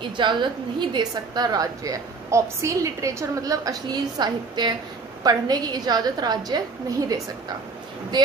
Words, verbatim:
इजाजत नहीं दे सकता राज्य। ऑब्सीन लिटरेचर मतलब अश्लील साहित्य पढ़ने की इजाजत राज्य नहीं दे सकता।